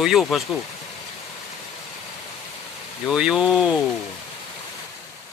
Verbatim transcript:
Yo bosku, yo yo.